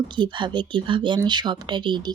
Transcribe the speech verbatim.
কিভাবে কিভাবে আমি সবটা রেডি